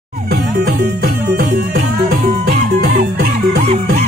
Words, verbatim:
(no speech)